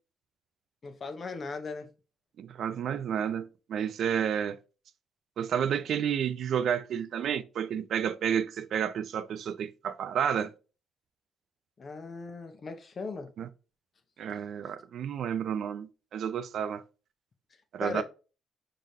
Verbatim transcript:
Não faz mais nada, né? Não faz mais nada. Mas é. Gostava daquele de jogar aquele também, que foi aquele pega-pega que você pega a pessoa, a pessoa tem que ficar parada, Ah, como é que chama? né? É, não lembro o nome, mas eu gostava. Era da... Cara,